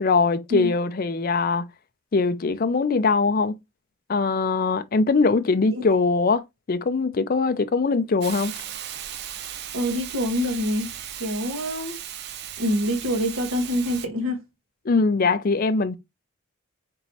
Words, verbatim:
Rồi Ừm. chiều thì, à, chiều chị có muốn đi đâu hông? Ờ, em tính rủ chị đi chùa á, chị có chị có chị có muốn lên chùa hông? Ừ, đi chùa cũng được nè, kiểu, ơ, ừm, đi chùa đi cho tâm thân thanh tịnh ha. Ừm, dạ chị em mình.